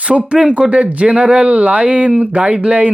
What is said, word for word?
supreme কোর্টের general line guideline